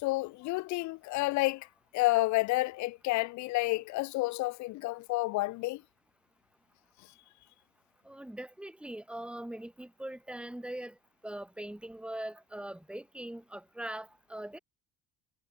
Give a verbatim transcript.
So you think uh, like uh, whether it can be like a source of income for one day? Uh, definitely, uh, many people turn their uh, painting work, uh, baking, or craft. Uh, they